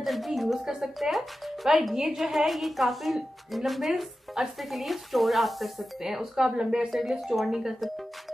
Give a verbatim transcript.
जल्दी यूज कर सकते हैं, पर ये जो है ये काफी लंबे अरसे के लिए स्टोर आप कर सकते हैं, उसको आप लंबे अरसे के लिए स्टोर नहीं कर सकते।